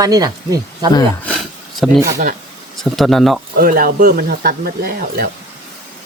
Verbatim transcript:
อันนี้น่ะนี่ซ้ำนี่ซ้ำนี่ซ้ำต้นนั้นเนาะเออแล้วเบอร์มันเขาตัดหมดแล้วแล้ว